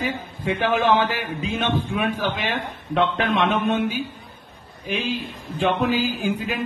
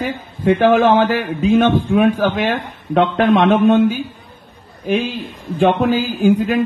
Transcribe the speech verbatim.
সেটা হলো আমাদের dean of students affairs doctor মানব নন্দী। এই যখন এই ইনসিডেন্ট